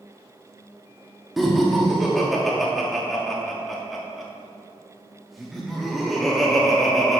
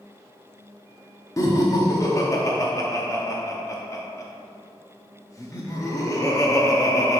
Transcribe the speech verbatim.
(no speech)